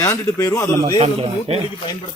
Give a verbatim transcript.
பேரும் அதோட வேர் வந்து மூட்டு வலிக்கு பயன்படுத்த